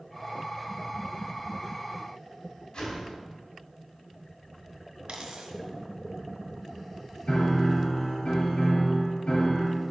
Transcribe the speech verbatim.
(no speech)